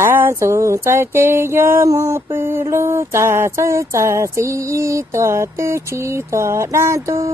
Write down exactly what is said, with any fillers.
à dù trái cây gió mùa bự lúa trà trái trà chỉ tỏa tư chỉ tỏa đa tu